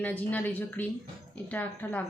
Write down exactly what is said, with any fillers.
নাজিনা রেজো cream, এটা একটা লাভ